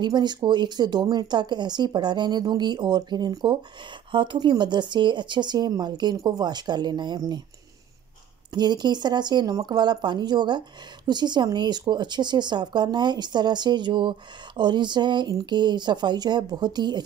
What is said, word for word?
तकरीबन इसको एक से दो मिनट तक ऐसे ही पड़ा रहने दूंगी और फिर इनको हाथों की मदद से अच्छे से मल के इनको वॉश कर लेना है हमने। ये देखिए इस तरह से नमक वाला पानी जो होगा उसी से हमने इसको अच्छे से साफ़ करना है। इस तरह से जो ऑरेंज है इनकी सफाई जो है बहुत ही